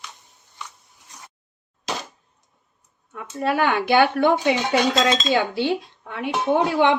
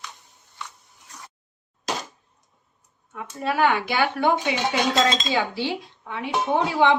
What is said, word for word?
आपल्याला gas low flame flame करायची अगदी आणि थोडी वाफ